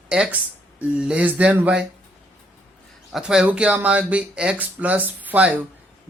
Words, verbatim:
x less than Y, અથવા એવું કહેવામાં આવે કે ભાઈ એક્સ પ્લસ ફાઇવ